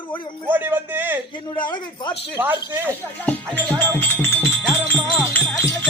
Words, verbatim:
ஓடி வந்து என்னுடைய அழகை பார்த்து பார்த்து யாரம்மா